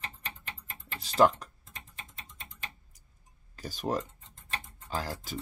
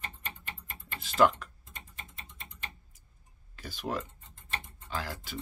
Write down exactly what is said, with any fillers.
It's stuck. Guess what? I had to